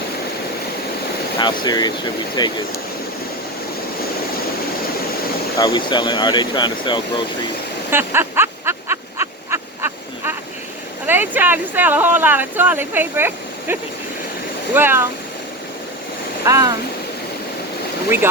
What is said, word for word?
How serious should we take it? Are we selling, are they trying to sell groceries? hmm. They trying to sell a whole lot of toilet paper. Well, um, we got